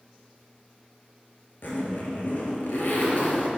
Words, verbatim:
(no speech)